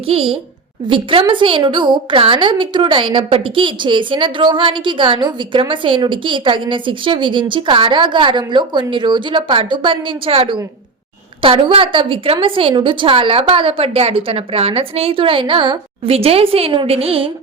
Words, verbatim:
విక్రమసేనుడు ప్రాణమిత్రుడైనప్పటికీ చేసిన ద్రోహానికి గాను విక్రమసేనుడికి తగిన శిక్ష విధించి కారాగారంలో కొన్ని రోజుల పాటు బంధించాడు. తరువాత విక్రమసేనుడు చాలా బాధపడ్డాడు. తన ప్రాణ స్నేహితుడైన విజయసేనుడిని